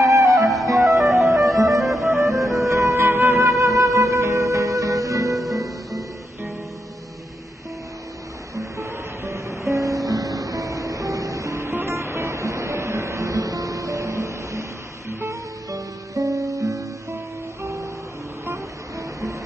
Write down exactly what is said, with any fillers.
(no speech)